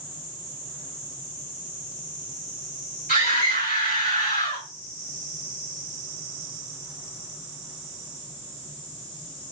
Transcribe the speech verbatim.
(no speech)